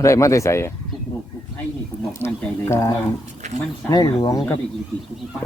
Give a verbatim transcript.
ได้มาได้ใส่ทุกโรคทุกภัยนี่ผมบอกมั่นใจเลยว่ามันในหลวงกับ